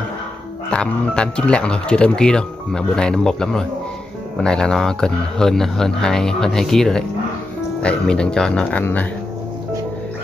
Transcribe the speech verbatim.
tám tám chín lạng thôi, chưa tới một ký đâu, mà bữa này nó mộc lắm rồi. Bữa này là nó cần hơn hơn hai hơn hai ký rồi đấy. Đấy, mình đang cho nó ăn